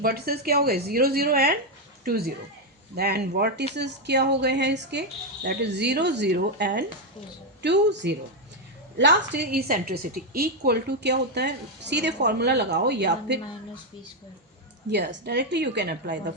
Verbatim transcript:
Vertices क्या हो गए, zero zero and to zero. Then vertices क्या हो गए हैं इसके, that is zero zero and to zero. Last है इसेंट्रिसिटी, इक्वल टू क्या होता है, सीधे फॉर्मूला लगाओ या फिर yes directly you can apply the